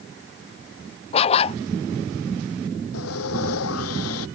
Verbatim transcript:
(no speech)